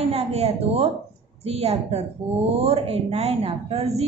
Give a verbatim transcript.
nine आ गया तो three after four and nine after zero.